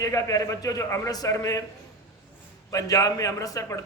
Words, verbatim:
प्यारे बच्चों, जो अमृतसर में, पंजाब में अमृतसर पड़ता